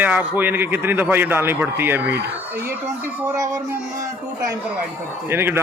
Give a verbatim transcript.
आपको यानी कि कितनी दफ़ा ये डालनी पड़ती है मीट? ये ट्वेंटी फोर आवर में हम टू टाइम प्रोवाइड करते हैं।